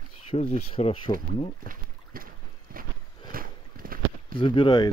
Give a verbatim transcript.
Все здесь хорошо. Ну, забирает